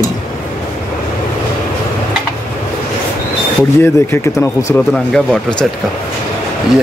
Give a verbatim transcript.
और ये देखे कितना खूबसूरत रंग है वाटर सेट का।